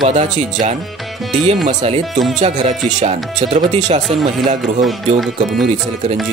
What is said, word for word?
स्वादाची जान DM मसाले तुमच्या घराची शान. छत्रपती शासन महिला गृह उद्योग कबनूर इचलकरंजी